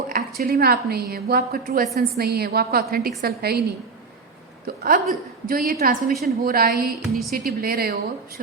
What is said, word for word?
Actually में आप नहीं है, वो आपका ट्रू एसेंस नहीं है, वो आपका ऑथेंटिक सेल्फ है ही नहीं। तो अब जो ये ट्रांसफॉर्मेशन हो रहा है, इनिशिएटिव ले रहे हो,